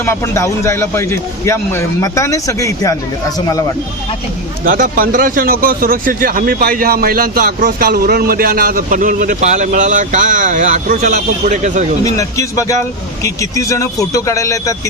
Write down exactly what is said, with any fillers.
आपण धावून जायला पाहिजे या मताने सगळे इथे आलेले असं मला वाटतं. दादा पंधराशे नको सुरक्षेची हमी पाहिजे हा महिलांचा आक्रोश काल उरणमध्ये आणि आज पनवेलमध्ये पाहायला मिळाला. काय आक्रोशाला आपण पुढे कसं घेऊ? तुम्ही नक्कीच बघाल की किती जण फोटो काढायला येतात.